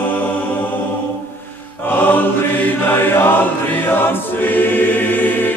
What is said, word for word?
aldrig, nej aldrig han svek.